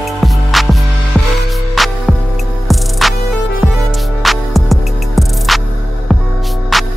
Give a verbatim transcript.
(no speech)